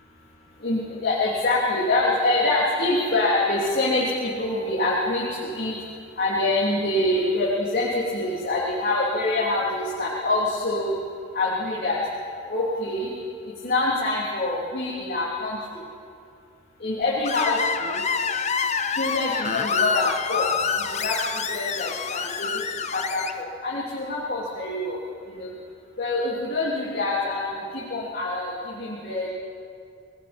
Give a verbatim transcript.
In, yeah, exactly. That's uh, that's if uh, the Senate people will agree to it, and then the representatives at the house, various houses can also agree that okay, it's now time for we in our country, in every household, children should not be more than four. You should have children that you can be able to cater for, and it will help us very well. You know, but if we don't do that and we keep on uh, giving birth